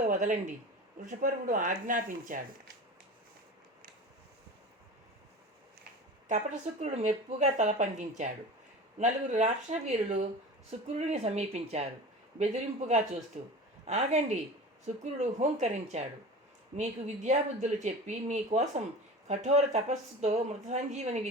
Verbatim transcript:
వదలండి వృషపర్వుడు ఆజ్ఞాపించాడు. కపట శుక్రుడు మెప్పుగా తల పంకించాడు. నలుగురు రాక్షస వీరులు శుక్రుడిని సమీపించారు బెదిరింపుగా చూస్తూ. ఆగండి, శుక్రుడు హూంకరించాడు. మీకు విద్యాబుద్ధులు చెప్పి మీకోసం కఠోర తపస్సుతో మృత సంజీవని